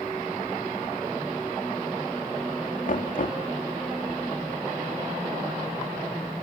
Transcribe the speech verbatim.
(no speech)